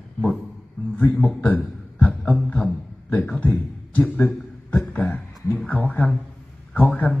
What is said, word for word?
một vị mục tử thật âm thầm để có thể chịu đựng tất cả những khó khăn. Khó khăn